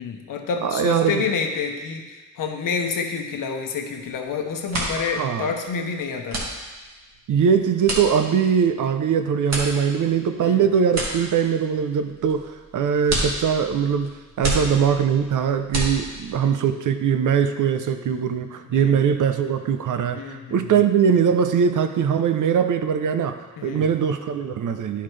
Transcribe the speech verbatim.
हुँ, और तब हाँ यार। सोचते भी नहीं थे कि हम मैं उसे क्यों खिलाऊँ, इसे क्यों खिलाऊँ? वो वो सब हमारे हाँ, थॉट्स में भी नहीं आता था। ये चीजें तो अभी आ गई है थोड़ी हमारे माइंड में, नहीं तो पहले तो यार स्कूल टाइम में तो मतलब जब तो अ, कच्चा मतलब ऐसा दिमाग नहीं था कि हम सोचे कि मैं इसको ऐसा क्यों करूं, ये मेरे पैसों का क्यों खा रहा है। हुँ, हुँ, उस टाइम पे ये नहीं था, बस ये था कि हाँ भाई मेरा पेट भर गया ना, तो हुँ, मेरे दोस्त का भी भरना चाहिए।